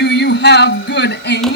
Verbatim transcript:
Do you have good aim?